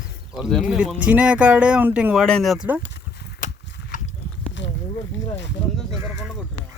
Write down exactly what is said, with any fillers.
తినే కాడే ఉంటే ఇంక వాడేంది అతడు